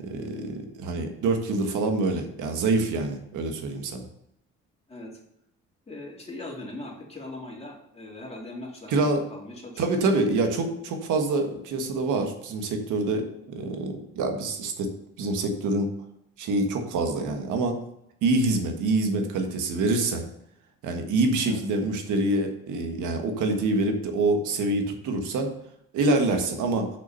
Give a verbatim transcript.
Ee, hani dört yıldır falan böyle. Yani zayıf yani. Öyle söyleyeyim sana. Evet. Ee, işte yaz dönemi artık kiralamayla e, herhalde emlakçılar hayatta Kira kalmaya tabii çalışıyorlar. tabii ya çok çok fazla piyasada var bizim sektörde. E, ya biz işte bizim sektörün şeyi çok fazla yani ama iyi hizmet, iyi hizmet kalitesi verirsen yani iyi bir Evet. şekilde müşteriye e, yani o kaliteyi verip de o seviyeyi tutturursan ilerlersin ama